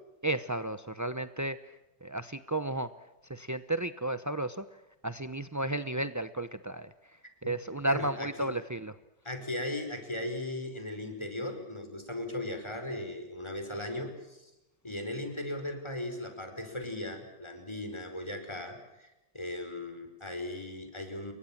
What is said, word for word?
es sabroso. Realmente, eh, así como se siente rico, es sabroso, así mismo es el nivel de alcohol que trae. Es un Bueno, arma muy doble aquí, filo. aquí hay, aquí hay en el interior, nos gusta mucho viajar eh, una vez al año, y en el interior del país, la parte fría, la andina, Boyacá, em, hay, hay un,